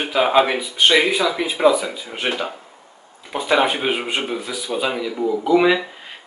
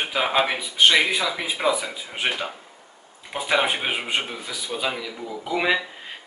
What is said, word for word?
żyta, a więc sześćdziesiąt pięć procent żyta. Postaram się, żeby w wysłodzeniu nie było gumy.